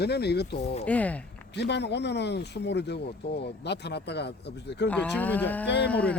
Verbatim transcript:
전에는 이것도 예. 비만 오면은 수몰이 되고 또 나타났다가 그런데 아 지금은 이제 댐으로